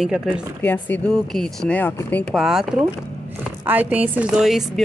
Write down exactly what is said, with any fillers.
Que eu acredito que tenha sido o kit, né? Ó, aqui tem quatro. Aí tem esses dois